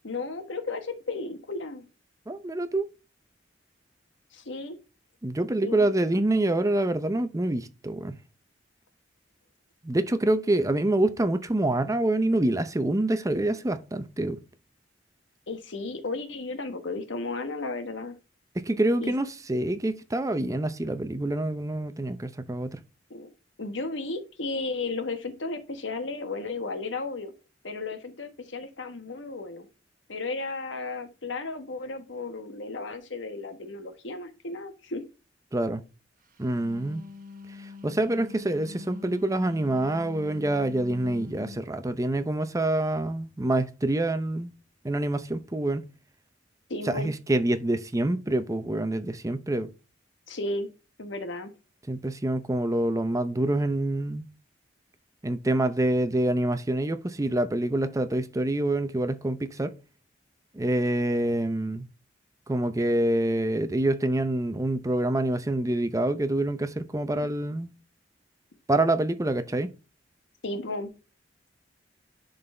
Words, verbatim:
No, creo que va a ser película. Ah, mira tú. Sí, Yo películas de Disney ahora la verdad no, no he visto, weón. De hecho creo que a mí me gusta mucho Moana, weón, y no vi la segunda y salió ya hace bastante, weón. y sí, oye, yo tampoco he visto Moana, la verdad. Es que creo que Y no sé, que, que estaba bien así la película, no, no tenían que haber sacado otra. yo vi que los efectos especiales, bueno, igual era obvio, pero los efectos especiales estaban muy buenos. Pero era, claro, por, era por el avance de la tecnología más que nada. Claro. Mm. O sea, pero es que se- si son películas animadas, weón, ya, ya Disney ya hace rato tiene como esa maestría en, en animación, pues, weón. O Sí, sea, po, es que desde siempre, pues, weón, desde siempre. sí, es verdad. Siempre han sido como lo- los más duros en, en temas de, de animación. Ellos, pues, si la película está Toy Story, weón, que igual es con Pixar. em, Como que ellos tenían un programa de animación dedicado que tuvieron que hacer como para el, para la película, ¿cachai? Sí, po.